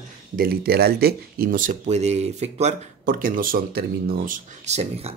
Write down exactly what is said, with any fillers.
del literal de y no se puede efectuar porque no son términos semejantes.